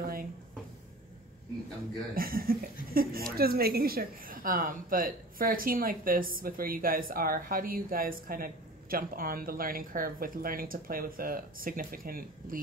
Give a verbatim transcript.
I'm good. Just making sure. Um, but for a team like this, with where you guys are, how do you guys kind of jump on the learning curve with learning to play with a significant lead?